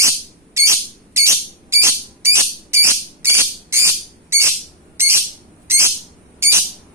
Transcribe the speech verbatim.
(no speech)